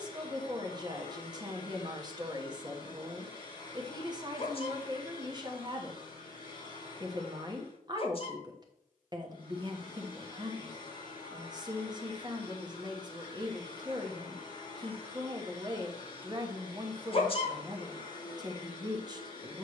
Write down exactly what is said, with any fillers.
Let's go before a judge and tell him our story, said Billy. If he decides in your favor, you shall have it. If in mine, I will keep it. Ed began to think of hunting, and as soon as he found that his legs were able to carry him, he crawled away, dragging one foot after another, till he reached the